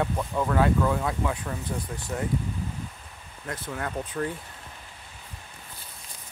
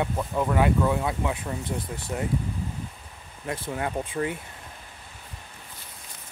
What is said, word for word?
Overnight growing like mushrooms, as they say, next to an apple tree.